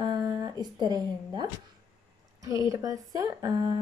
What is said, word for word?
ඉස්තරෙන් හින්දා ඊට පස්සේ